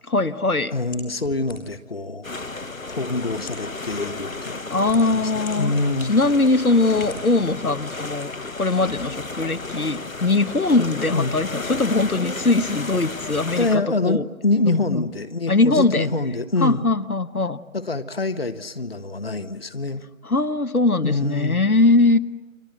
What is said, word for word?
はいはい。うん、そういうのでこう、翻弄されているっていう感じですね。うああ、ちん。なみにその大野さんのその、これまでの職歴、日本でうん。働いてたそれともほんとにスイス、ドイツ、アメリカええ、あの、とこうに日どこの本で、にあ、日もうずっと日本で。本で、うん。はあはあはあはあ。だから海外で住んだのはないんですよね。はあ、そうなんですうん。ね。